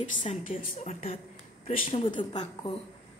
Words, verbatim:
if sentence अर्थात प्रश्नबोधक वाक्य